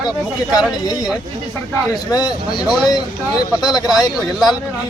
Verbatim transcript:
का मुख्य कारण यही है कि इसमें इन्होंने ये पता लग रहा है कि हिल्लाल की